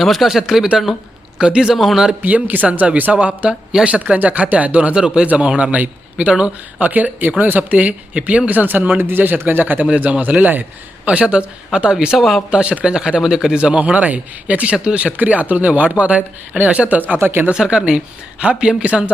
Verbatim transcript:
नमस्कार शेतकरी मित्रांनो, कधी जमा होणार पी एम किसानचा विसावा हप्ता? या शेतकऱ्यांच्या खात्यात दोन हजार रुपये जमा होणार नाहीत मित्रांनो. अखेर एकोणीस हप्ते हे पी एम किसान सन्मान निधीच्या शेतकऱ्यांच्या खात्यामध्ये जमा झालेले आहेत. अशातच आता विसावा हप्ता शेतकऱ्यांच्या खात्यामध्ये कधी जमा होणार आहे याची शेत शेतकरी आतुरतेने वाट पाहत आहेत. आणि अशातच आता केंद्र सरकारने हा पी एम किसानचा